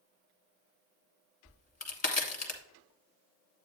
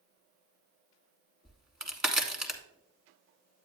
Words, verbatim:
(no speech)